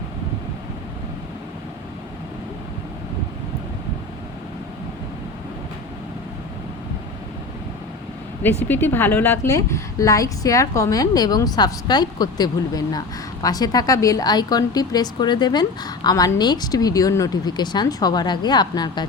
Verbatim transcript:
রেসিপিটি ভালো লাগলে লাইক, শেয়ার, কমেন্ট এবং সাবস্ক্রাইব করতে ভুলবেন না। পাশে থাকা বেল আইকনটি প্রেস করে দেবেন আমার নেক্সট ভিডিওর নোটিফিকেশান সবার আগে আপনার কাছে